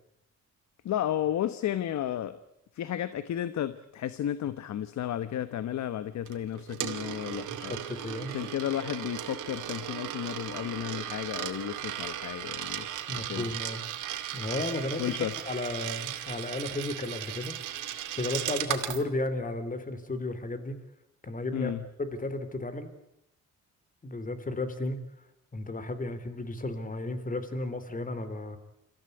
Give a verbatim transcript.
لا هو بص يعني آه، في حاجات اكيد انت تحس ان انت متحمس لها، بعد كده تعملها، بعد كده تلاقي نفسك ان هو لا. حتة ايه؟ عشان كده الواحد بيفكر خمسين الف مرة قبل ما يعمل حاجة او يصرف على حاجة يعني كده. مفهوم اه. ما هو انا جربت وانت؟ اشتغل على على آلة فيزيكال قبل كده، بس جربت اعزف على الكيبورد يعني على الاف ال استوديو والحاجات دي. كان عاجبني أوي امم. الكيبورد بتاعتها اللي بتتعمل بالذات في الراب سين. كنت بحب يعني في بروديوسرز معينين في الراب سين المصري هنا، انا